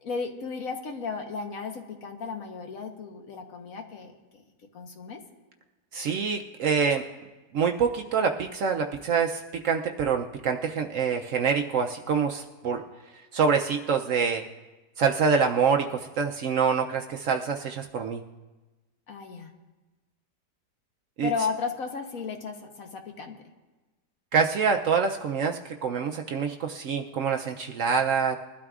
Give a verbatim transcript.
Le di ¿Tú dirías que le le añades el picante a la mayoría de tu de la comida que que que consumes? Sí, eh, muy poquito a la pizza, la pizza es picante, pero picante gen eh, genérico, así como s por sobrecitos de salsa del amor y cositas así, no, no creas que salsas hechas por mí. Ah, ya. Pero a It's otras cosas sí le echas sa salsa picante. Casi a todas las comidas que comemos aquí en México, sí, como las enchiladas